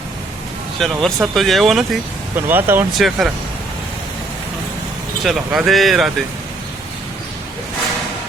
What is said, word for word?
ચલો, વરસાદ તો જે એવો નથી પણ વાતાવરણ છે ખરા. ચલો, રાધે રાધે.